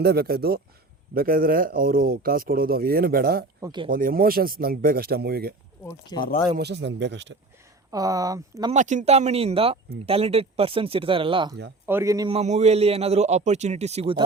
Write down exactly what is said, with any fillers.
ಒಂದೇ ಬೇಕಾಯ್ತು. ಬೇಕಾದ್ರೆ ಅವರು ಕಾಸು ಕೊಡೋದು ಅವೇನು ಬೇಡ, ಒಂದು ಎಮೋಷನ್ಸ್ ನಂಗೆ ಬೇಕಷ್ಟೇ ಮೂವಿಗೆ. ಆ ರಾ ಎಮೋಷನ್ಸ್ ನಂಗೆ ಬೇಕಷ್ಟೇ. ನಮ್ಮ ಚಿಂತಾಮಣಿಯಿಂದ ಟ್ಯಾಲೆಂಟೆಡ್ ಪರ್ಸನ್ಸ್ ಇರ್ತಾರಲ್ಲ, ಅವ್ರಿಗೆ ನಿಮ್ಮ ಮೂವಿಯಲ್ಲಿ ಏನಾದರೂ ಆಪರ್ಚುನಿಟಿ ಸಿಗುತ್ತಾ?